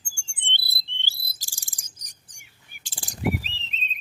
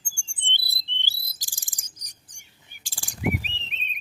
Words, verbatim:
(no speech)